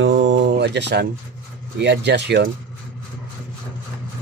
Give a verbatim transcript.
No adjustan, i-adjust yun.